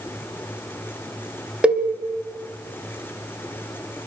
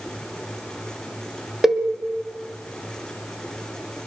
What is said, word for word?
(no speech)